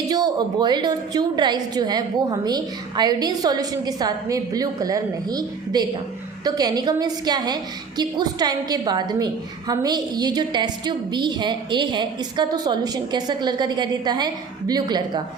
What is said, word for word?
जो बॉइल्ड और chewed rice जो है वो हमें आयोडीन सॉल्यूशन के साथ में ब्लू कलर नहीं देता। तो कहने का मीन्स क्या है कि कुछ टाइम के बाद में हमें ये जो टेस्ट ट्यूब बी है, ए है, इसका तो सॉल्यूशन कैसा कलर का दिखाई देता है, ब्लू कलर का।